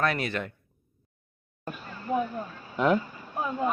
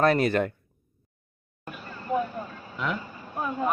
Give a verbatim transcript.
নিয়ে যায়। হ্যাঁ